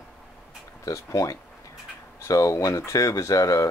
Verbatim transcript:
at this point. So when the tube is at a